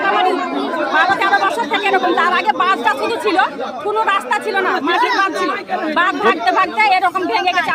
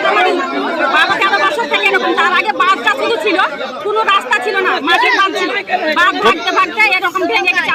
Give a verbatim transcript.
বারো তেরো বছর থেকে এরকম। তার আগে বাঁধটা শুধু ছিল, কোনো রাস্তা ছিল না, মাটির বাঁধ ছিল, বাঁধ ভাগতে ভাগতে এরকম ভেঙে গেছে।